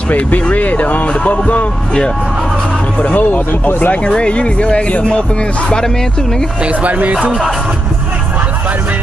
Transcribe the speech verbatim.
Spray Big Red, the um, the bubble gum. Yeah. And for the hose, oh, oh, black and red. You you acting yeah. do motherfucking Spider-Man too, nigga. Think Spider-Man too? Spider-Man.